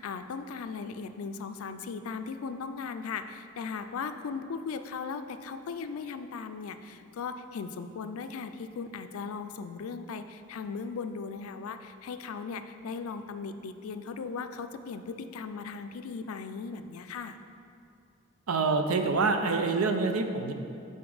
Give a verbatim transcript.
อ่าต้องการรายละเอียดหนึ่ง สอง สาม สี่ตามที่คุณต้องการค่ะแต่หากว่าคุณพูดคุยกับเขาแล้วแต่เขาก็ยังไม่ทำตามเนี่ยก็เห็นสมควรด้วยค่ะที่คุณอาจจะลองส่งเรื่องไปทางเบื้องบนดูนะคะว่าให้เขาเนี่ยได้ลองตำหนิติเตียนเขาดูว่าเขาจะเปลี่ยนพฤติกรรมมาทางที่ดีไหมแบบเนี้ยค่ะเอ่อเพียงแต่ว่าไอ้ไอ้เรื่องเนี้ยที่ผม